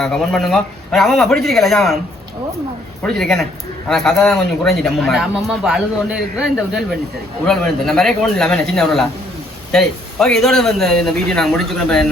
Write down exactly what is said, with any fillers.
Comment பண்ணுங்க. அம்மா பிடிச்சிருக்கல ஜாமான் பிடிச்சிருக்கேன். ஆனா கதை தான் கொஞ்சம் குறைஞ்சிட்டு அம்மா அம்மா அழுது கொண்டே இருக்கிறேன். இந்த உடல் பண்ணி தரு உடல் பண்ணி தரு நம்ம நிறைய கொண்டு இல்லாம சின்ன உடலா. சரி ஓகே, இதோட வந்து இந்த வீடியோ நாங்கள் முடிச்சுக்கிறோம்.